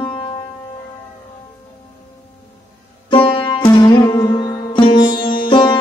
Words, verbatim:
(no speech)